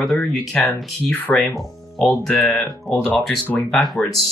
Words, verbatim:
Further, you can keyframe all the all the objects going backwards.